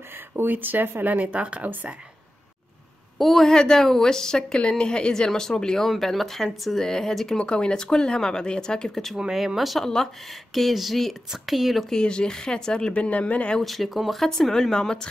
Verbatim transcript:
ويتشاف على نطاق اوسع. وهذا هو الشكل النهائي ديال المشروب اليوم بعد ما طحنت هذيك المكونات كلها مع بعضياتها. كيف كتشوفوا معايا ما شاء الله كيجي ثقيل وكيجي خاطر. البنه ما نعاودش لكم، واخا تسمعوا الماء ما